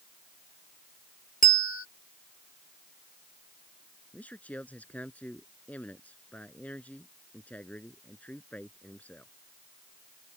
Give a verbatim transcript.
Mister Childs has come to eminence by energy, integrity, and true faith in himself.